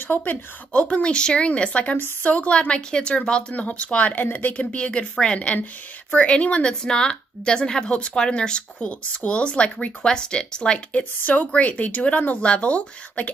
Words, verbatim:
hope in openly sharing this. Like, I'm so glad my kids are involved in the Hope Squad and that they can be a good friend. And for anyone that's not, doesn't have Hope Squad in their school schools, like, request it. Like, it's so great. They do it on the level. Like,